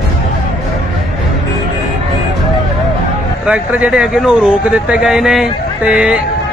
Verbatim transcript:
tractor ਜਿਹੜੇ ਹੈਗੇ ਨੂੰ ਰੋਕ ਦਿੱਤੇ ਗਏ ਨੇ ਤੇ